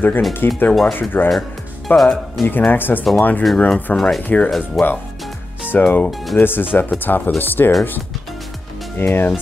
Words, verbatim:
They're gonna keep their washer dryer, but you can access the laundry room from right here as well. So this is at the top of the stairs, and